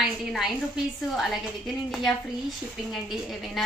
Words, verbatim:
Ninety nine rupees. అలాగే with in India free shipping అండి. ఏవైనా